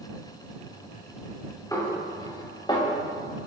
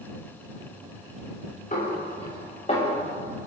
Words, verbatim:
(no speech)